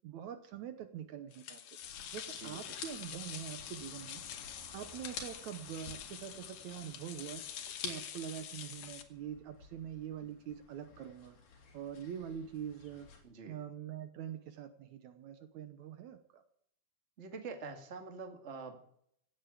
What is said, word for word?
बहुत समय तक निकल नहीं पाते। वैसे आपके अनुभव में, आपके जीवन में आपने ऐसा कब आपके साथ ऐसा क्या अनुभव हुआ कि आपको लगा कि नहीं मैं ये अब से मैं ये वाली चीज़ अलग करूँगा और ये वाली चीज़ जी। अ, मैं ट्रेंड के साथ नहीं जाऊँगा, ऐसा कोई अनुभव है आपका? जी, देखिए ऐसा मतलब अ